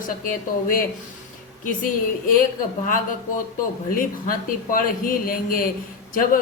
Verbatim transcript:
सके तो वे किसी एक भाग को तो भली भांति पढ़ ही लेंगे। जब